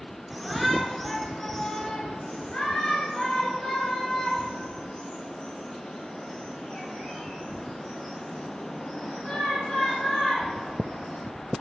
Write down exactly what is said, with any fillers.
(no speech)